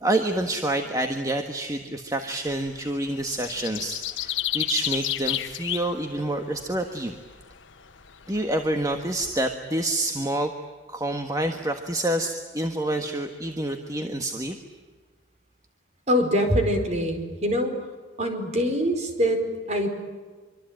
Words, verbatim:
I even tried adding gratitude reflection during the sessions, which make them feel even more restorative. Do you ever notice that these small combined practices influence your evening routine and sleep? Oh, definitely. You know, on days that I